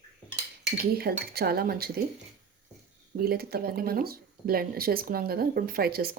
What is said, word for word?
గీ health చాలా మంచిది. వీలైతే తలన్నీ మనం బ్లెండ్ చేసుకున్నాం కదా, ఇప్పుడు ఫ్రై చేసుకుందాం.